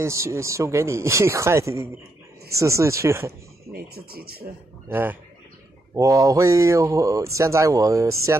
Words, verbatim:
送送给你一块，你试试去。你自己吃。嗯，我会，现在我先。